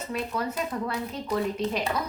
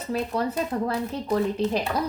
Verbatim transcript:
में कौन से भगवान की क्वालिटी है। ओम